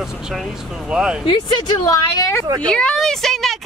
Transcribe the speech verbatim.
Some Chinese food. Why? You're such a liar. Like You're a only saying that